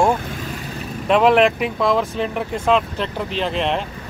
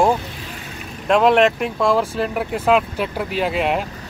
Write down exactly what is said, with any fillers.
Double acting power cylinder के साथ tractor दिया गया है।